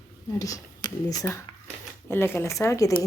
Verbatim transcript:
ನೋಡಿ ಇಲ್ಲಿ ಸಹ ಎಲ್ಲ ಕೆಲಸ ಆಗಿದೆ.